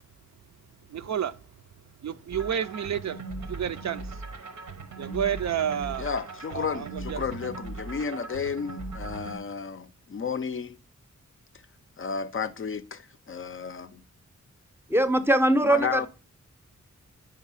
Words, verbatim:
Nicola, you you wave me later if you get a chance. Yeah, go ahead. Uh, yeah, shukran, uh, shukran lekum jamian again. Uh, Moni, uh, Patrick. Uh, yeah, Matiang Anura.